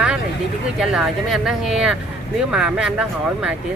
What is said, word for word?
Thì chị chỉ cứ trả lời cho mấy anh đó nghe. Nếu mà mấy anh đó hỏi mà chị